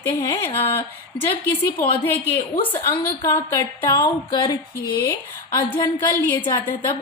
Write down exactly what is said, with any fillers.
हैं जब किसी पौधे के उस अंग का कटाव करके अध्ययन कर लिए जाते हैं तब